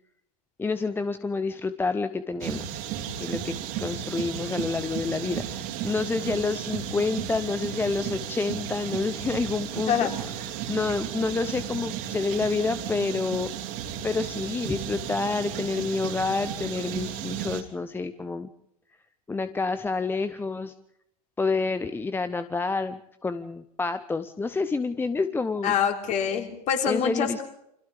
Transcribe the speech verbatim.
y nos sentemos como a disfrutar lo que tenemos y lo que construimos a lo largo de la vida. No sé si a los cincuenta, no sé si a los ochenta, no sé si a algún punto, no, no lo sé cómo será la vida, pero, pero sí, disfrutar, tener mi hogar, tener mis hijos, no sé, como una casa lejos, poder ir a nadar con patos, no sé si me entiendes, como Ah, ok. Pues son en serio muchas, dis-